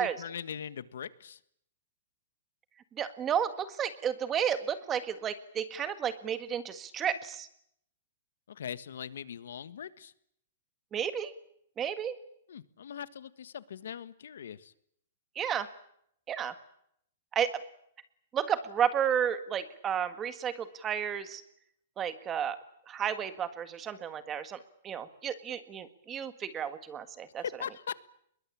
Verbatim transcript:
turning it into bricks? No, no, it looks like uh, the way it looked like it, like they kind of like made it into strips. Okay, so like maybe long bricks? Maybe, maybe, Hmm, I'm gonna have to look this up because now I'm curious. yeah, yeah. I uh, look up rubber like um, recycled tires, like uh, highway buffers or something like that, or some. You know, you you you you figure out what you want to say. That's what I mean.